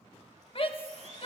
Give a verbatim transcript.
(no speech)